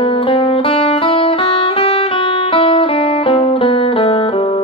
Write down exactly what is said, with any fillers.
(no speech)